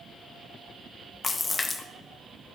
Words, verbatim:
(no speech)